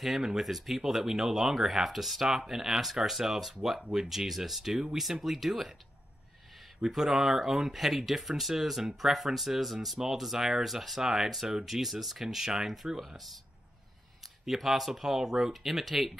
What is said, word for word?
him and with his people that we no longer have to stop and ask ourselves, what would Jesus do? We simply do it. We put our own petty differences and preferences and small desires aside so Jesus can shine through us. The Apostle Paul wrote, "Imitate